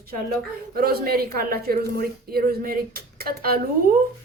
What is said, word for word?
ቻለው ሮዝሜሪ ካላችሁ የሮዝሜሪ የሮዝሜሪ ቅጠሉ